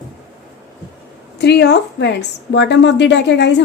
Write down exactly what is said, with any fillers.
Three of wands. Bottom of the deck है guys